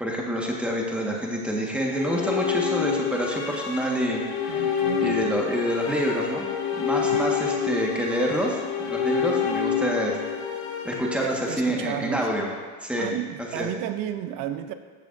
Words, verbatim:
por ejemplo, los siete hábitos de la gente inteligente. Me gusta mucho eso de superación personal y, y, de, lo, y de los libros, ¿no? Más, más este, que leerlos, los libros, me gusta escucharlos así en, en audio. Sí, a, a mí también, a mí también.